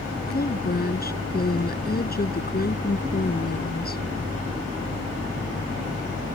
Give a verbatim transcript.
Cove Branch lay on the edge of the Great and Corn Lands.